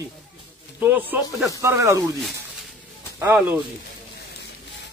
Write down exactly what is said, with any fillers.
दो सौ पचहत्तर रुपए का सूट जी। आ लो जी।